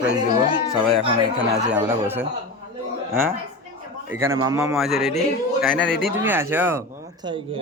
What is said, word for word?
Prize দেবো সবাই এখন এখানে আছি আমরা বসে। হ্যাঁ এখানে মাম্মা আছে রেডি, তাই না? রেডি তুমি আছো?